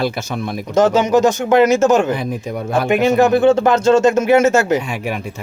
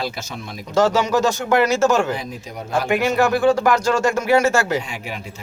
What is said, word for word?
হালকা সম্মানী করতে। দরদাম করে দর্শক বাইরে নিতে পারবে? হ্যাঁ নিতে পারবে। আর প্রেগন্যান্ট গাভীগুলো তো বাচ্চারও তো একদম গ্যারান্টি থাকবে? হ্যাঁ গ্যারান্টি থাকবে।